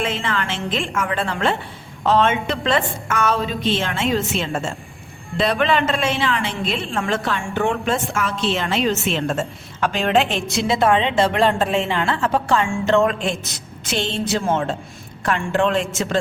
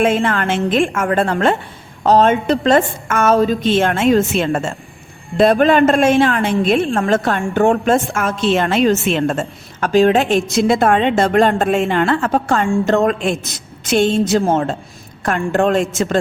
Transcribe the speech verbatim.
Line ആണെങ്കിൽ അവിടെ നമ്മൾ ഓൾട്ട് പ്ലസ് ആ ഒരു കീ ആണ് യൂസ് ചെയ്യേണ്ടത്. ഡബിൾ അണ്ടർലൈൻ ആണെങ്കിൽ നമ്മൾ കൺട്രോൾ പ്ലസ് ആ കീ ആണ് യൂസ് ചെയ്യേണ്ടത്. അപ്പോൾ ഇവിടെ എച്ചിൻ്റെ താഴെ ഡബിൾ അണ്ടർലൈൻ ആണ്. അപ്പോൾ control H change mode, control H